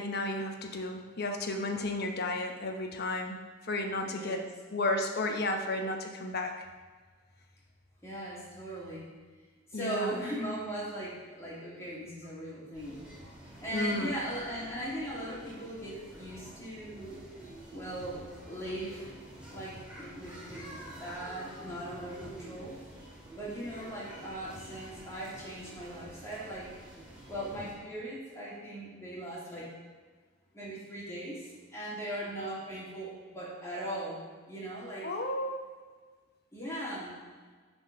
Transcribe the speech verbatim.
And now you have to do, you have to maintain your diet every time for it not to get worse, or yeah, for it not to come back. Yes, totally. So yeah. Mom was like, like, okay, this is a real thing. And mm. yeah, and, and I think a lot of people get used to, well, live like with, with that, not under control. But you know, like uh, since I've changed my lifestyle, like, well, my periods, I think they last like maybe three days, and they are not painful, but at all, you know, like, oh. yeah.